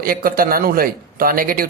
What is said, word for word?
એક કરતાં નાનું લઈ તો આ નેગેટિવ